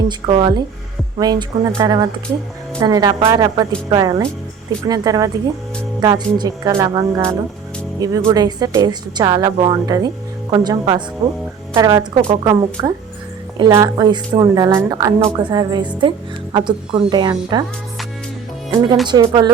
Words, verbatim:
వేయించుకోవాలి. వేయించుకున్న తర్వాతకి దాన్ని రపా రప తిప్పాలి. తిప్పిన తర్వాతకి దాచిన చెక్క, లవంగాలు ఇవి కూడా వేస్తే టేస్ట్ చాలా బాగుంటుంది. కొంచెం పసుపు, తర్వాతకి ఒక్కొక్క ముక్క ఇలా వేస్తూ ఉండాలంట. అన్నీ ఒకసారి వేస్తే అతుక్కుంటాయి అంట. ఎందుకంటే చేపలు